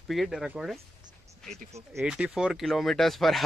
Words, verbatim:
Speed recorded eighty-four kilometers per hour.